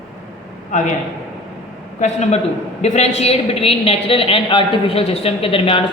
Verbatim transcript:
आ गया question number two, differentiate between natural and artificial system के दरमियान